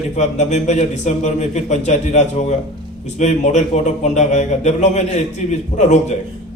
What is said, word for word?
नवंबर या दिसंबर में फिर पंचायती राज होगा, उसमें भी मॉडल कोड ऑफ कंडक्ट आएगा, डेवलपमेंट एक्टिविटीज पूरा रोक जाएगा।